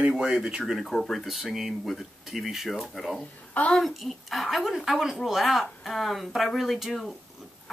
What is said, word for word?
Any way that you're going to incorporate the singing with a T V show at all? Um, I wouldn't. I wouldn't rule it out. Um, but I really do.